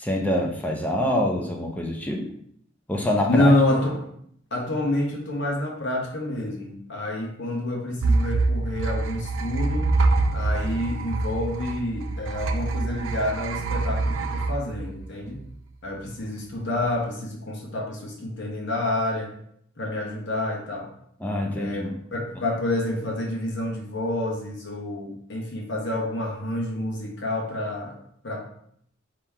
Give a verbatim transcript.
Você ainda faz aulas, alguma coisa do tipo? Ou só na Não, prática? atu- atualmente eu estou mais na prática mesmo. Aí, quando eu preciso recorrer a algum estudo, aí envolve é, alguma coisa ligada ao espetáculo que eu estou fazendo, entende? Aí eu preciso estudar, preciso consultar pessoas que entendem da área para me ajudar e tal. Ah, entendi. Para, por exemplo, fazer divisão de vozes ou, enfim, fazer algum arranjo musical para